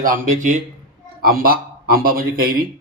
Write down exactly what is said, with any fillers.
आंब्याची आंबा आंबा म्हणजे कैरी